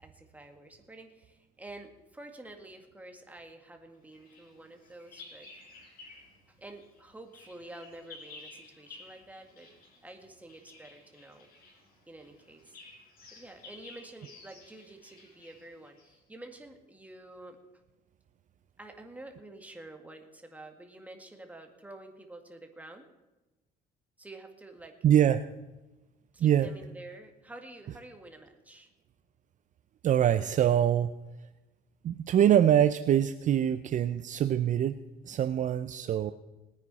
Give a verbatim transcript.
as if I were separating. And fortunately, of course, I haven't been through one of those, but and hopefully I'll never be in a situation like that, but I just think it's better to know in any case. But yeah, and you mentioned like jiu-jitsu could be a very one. You mentioned you, I, I'm not really sure what it's about, but you mentioned about throwing people to the ground. So you have to like Yeah, keep yeah. them in there. How do you how do you win a match? All right. So to win a match, basically you can submit it someone. So